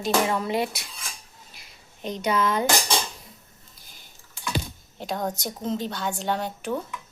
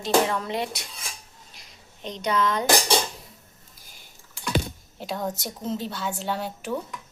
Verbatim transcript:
ডিমের অমলেট, এই ডাল, এটা হচ্ছে কুমড়ি ভাজলাম একটু,